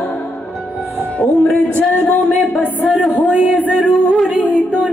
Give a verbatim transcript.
उम्र जल्दों में बसर हो ये जरूरी तो